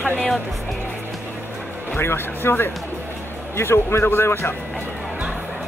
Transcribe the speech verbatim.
はめようとしています。わかりました。すいません。優勝おめでとうございました。